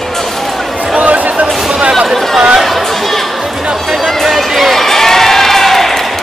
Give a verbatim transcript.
서울 실습은 코로나에 맞게 촉발. 민아 잘 다녀야지.